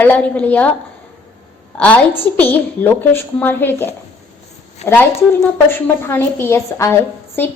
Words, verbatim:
ಬಳ್ಳಾರಿ ವಲಯ ಐಜಿಪಿ ಲೋಕೇಶ್ ಕುಮಾರ್ ಹೇಳಿಕೆ. ರಾಯಚೂರಿನ ಪಶ್ಚಿಮ ಠಾಣೆ ಪಿಎಸ್ಐ ಸಿ